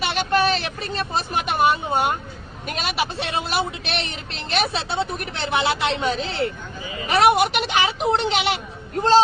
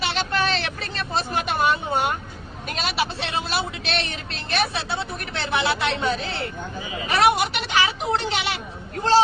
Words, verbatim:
தகப்ப எப்படிங்க போஸ்ட்மார்ட்டம் வாங்குவான்? நீங்க எல்லாம் தப்பு செய்யறவங்க எல்லாம் விட்டுட்டே இருப்பீங்க, செத்தவ தூக்கிட்டு போயிருவாளா தாய் மாதிரி? ஆனா ஒருத்தனுக்கு அறுத்து விடுங்க. இவ்வளவு